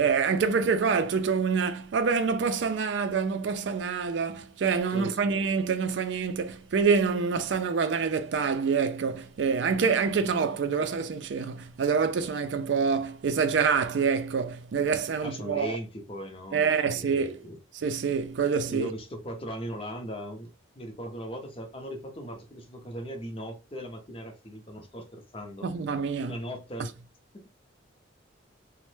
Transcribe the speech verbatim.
Eh, anche perché qua è tutto un vabbè, non passa nada, non passa nada, cioè non, non fa niente, non fa niente, quindi non, non stanno a guardare i dettagli, ecco. Eh, anche, anche troppo, devo essere sincero, alle volte sono anche un po' esagerati, ecco, nell'essere un sono po'. lenti poi, no? Eh sì, sì, sì, quello Io ho sì. vissuto quattro anni in Olanda, mi ricordo una volta sa- hanno rifatto un marciapiede sotto casa mia di notte, la mattina era finito, non sto scherzando. Mamma mia. Una notte